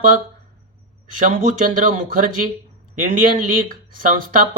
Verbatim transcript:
संस्थापक शंभूचंद्र Mukherjee, Indian league संस्थापक